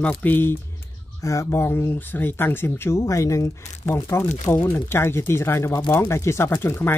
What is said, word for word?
មកពីបងស្រីតាំងសៀមជូហើយនឹងបងប្រុសនឹងកូននឹងចៅជាទីស្រឡាញ់របស់បងដែលជាសប្បុរសជនខ្មែរ